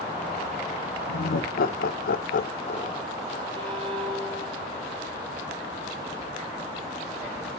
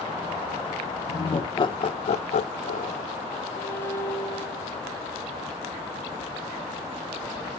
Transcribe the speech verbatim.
(no speech)